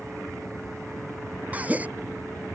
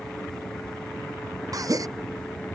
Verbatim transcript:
(no speech)